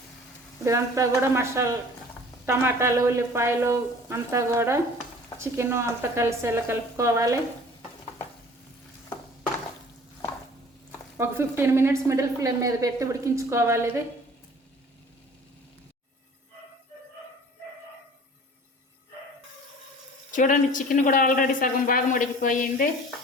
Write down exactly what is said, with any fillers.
ఇదంతా కూడా మసాలా టమాటాలు ఉల్లిపాయలు అంతా కూడా చికెన్ అంతా కలిసేలా కలుపుకోవాలి. ఒక ఫిఫ్టీన్ మినిట్స్ మిడిల్ ఫ్లేమ్ మీద పెట్టి ఉడికించుకోవాలి. ఇది చూడండి, చికెన్ కూడా ఆల్రెడీ సగం బాగా ఉడికిపోయింది.